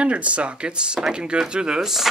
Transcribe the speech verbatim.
Standard sockets, I can go through those.